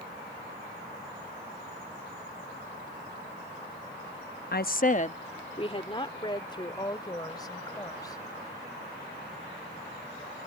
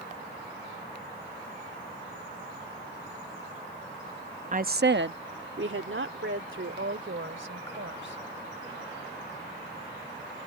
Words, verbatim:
I said, we had not read through all doors and cars.